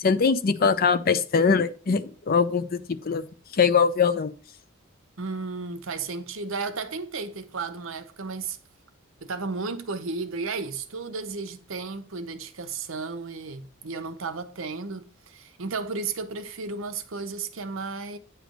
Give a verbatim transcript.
Você não tem de colocar uma pestana ou algo do tipo, não, que é igual ao violão. Hum, faz sentido. É, eu até tentei teclado uma época, mas eu tava muito corrida. E é isso, tudo exige tempo e dedicação e, e eu não tava tendo. Então, por isso que eu prefiro umas coisas que é mais